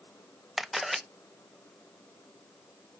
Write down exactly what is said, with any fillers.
(no speech)